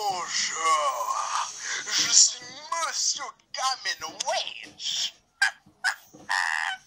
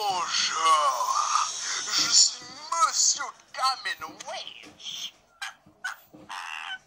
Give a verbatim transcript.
Bonjour, je suis Monsieur Kamen Witch.